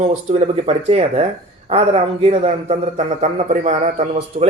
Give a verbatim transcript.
ವಸ್ತುವಿನ ಬಗ್ಗೆ ಪರಿಚಯ ಅದ, ಆದರೆ ಅವನಿಗೇನದ ಅಂತಂದ್ರೆ ತನ್ನ ತನ್ನ ಪರಿಮಾಣ ತನ್ನ ವಸ್ತುಗಳೇ